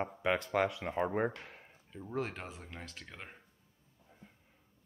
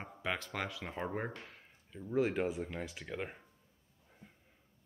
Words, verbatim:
backsplash and the hardware, it really does look nice together.